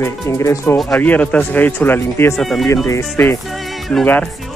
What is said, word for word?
Ingreso abierta, se ha hecho la limpieza también de este lugar.